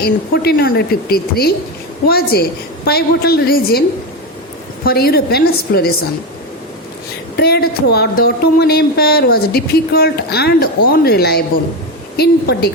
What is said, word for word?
in fourteen fifty-three was a pivotal region for European exploration. Trade throughout the Ottoman Empire was difficult and unreliable. In particular,